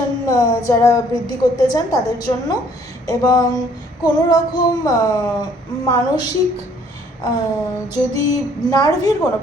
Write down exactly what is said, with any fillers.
যারা বৃদ্ধি করতে চান তাদের জন্য, এবং কোনো রকম মানসিক যদি নার্ভের কোনো